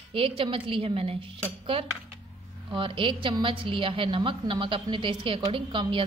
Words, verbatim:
एक चम्मच ली है मैंने शक्कर और एक चम्मच लिया है नमक। नमक अपने टेस्ट के अकॉर्डिंग कम या